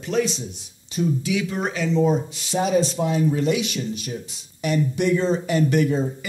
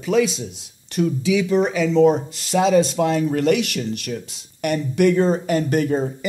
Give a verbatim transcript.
places to deeper and more satisfying relationships and bigger and bigger